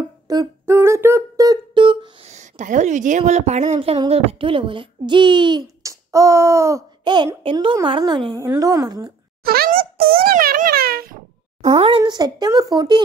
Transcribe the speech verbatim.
തലവൽ വിജയനെ പോലെ പാടുന്ന വെച്ചാൽ നമുക്കത് പറ്റൂല പോലെ. ജി ഓ ഏ എന്തോ മറന്നോ ഞാൻ എന്തോ മറന്നു ആണെന്ന് സെപ്റ്റംബർ ഫോർട്ടീൻ